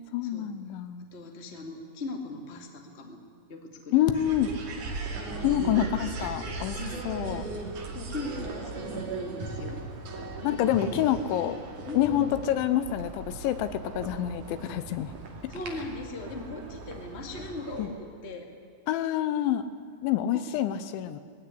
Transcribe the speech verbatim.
そうなんだ。あと私あのキノコのパスタとかもよく作ります。うん。キノコのパスタ美味しそう。なんかでもキノコ日本と違いますよね。多分椎茸とかじゃないっていうことですよね。そうなんですよ。でもこっちってねマッシュルームが多くって。ああ、でも美味しいマッシュルーム。